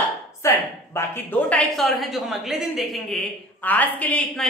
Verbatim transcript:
सन। बाकी दो टाइप्स और हैं जो हम अगले दिन देखेंगे। आज के लिए इतना